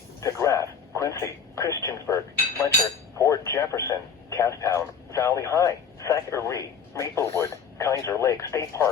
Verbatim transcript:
DeGraff, Quincy, Christiansburg, Fletcher, Port Jefferson, Casstown, Valley High, Thackeray, Maplewood, Kaiser Lake State Park.